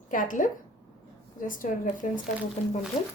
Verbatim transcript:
Catalogue just ஒரு ரெஃபரன்ஸ்க்காக open பண்ணுறேன்.